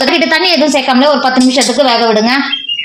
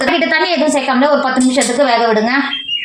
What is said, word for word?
கிட்ட தண்ணி எதுவும் சேர்க்காமலே ஒரு பத்து நிமிஷத்துக்கு வேக விடுங்க.